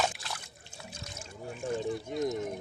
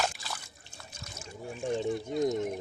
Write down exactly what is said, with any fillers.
இது வந்து அடிச்சு